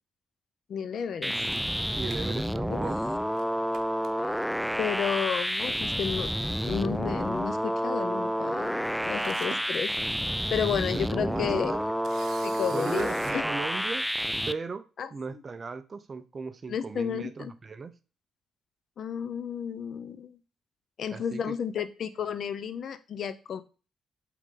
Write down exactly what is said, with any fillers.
Ni el Everest. Ni el Everest tampoco. Pero, no, es que no, no sé, no he escuchado nunca esos otros tres. Pero bueno, yo creo que Pico Bueno, está Bolívar. Colombia, pero Ah, no es sí, tan alto, son como no cinco es tan mil metros alto. apenas. Ah, entonces Así estamos que entre Pico Neblina y Aco